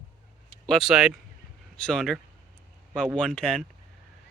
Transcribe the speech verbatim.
Left side cylinder, about one ten.